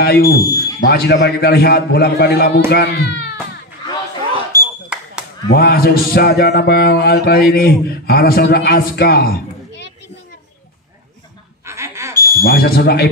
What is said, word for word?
Ayu masih dapat kita lihat bola kembali dilakukan, masuk saja nama kali ini arah saudara Aska, masih saudara